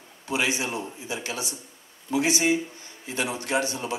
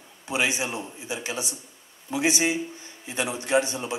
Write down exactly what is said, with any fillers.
ಪೂರೈಸಲು ಇದರ ಕೆಲಸ ಮುಗಿಸಿ ಇದನ್ನು ಉದ್ಘಾಟಿಸಲು